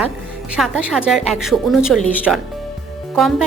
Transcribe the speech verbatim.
সাতাশ হাজার একশো উনচল্লিশ জন। কম